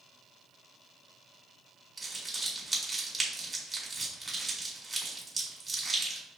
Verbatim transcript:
(no speech)